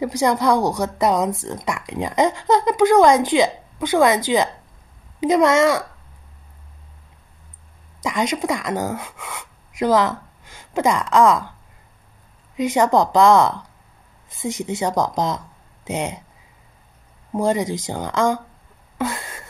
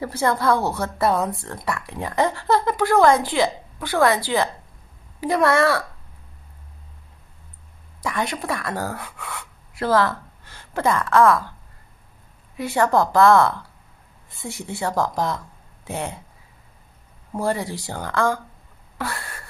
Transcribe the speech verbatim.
这不像胖虎和大王子打人家？哎哎，不是玩具，不是玩具，你干嘛呀？打还是不打呢？是吧？不打啊！这是小宝宝，四喜的小宝宝，对，摸着就行了啊。